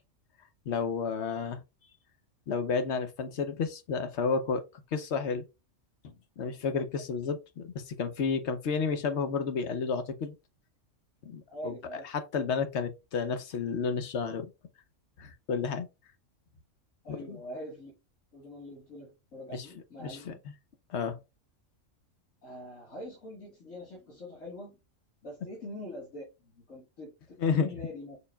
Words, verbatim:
لو آه، لو بعدنا عن الفان سيرفيس لا، فهو كو- قصة حلو. أنا مش فاكر القصة بالظبط، بس كان في كان في أنمي شبهه برضه بيقلده أعتقد. وب- حتى البنات كانت نفس لون الشعر وكل حاجة. ايوه هي دي الفيلم اللي بتقولك اتفرج مش عليه ف... مع مش ف... اه آه هاي سكول ديكس دي انا شايف قصته حلوه، بس لقيت مين الأصداء كنت تتمنى ناري مثلا.